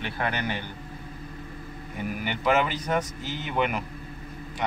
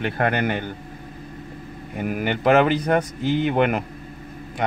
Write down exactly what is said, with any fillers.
reflejar en el en el parabrisas. Y bueno,